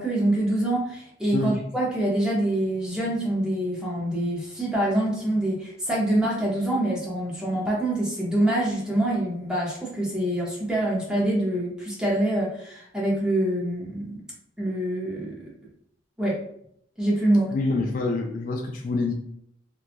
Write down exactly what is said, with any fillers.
Eux, ils ont que douze ans et quand tu Mmh. vois qu'il y a déjà des jeunes qui ont des enfin, des filles, par exemple, qui ont des sacs de marque à douze ans, mais elles s'en rendent sûrement pas compte et c'est dommage justement et bah, je trouve que c'est un super une super idée de plus cadrer, heu, avec le, mmh, le ouais, j'ai plus le mot. Oui, non, mais je vois je je vois ce que tu voulais di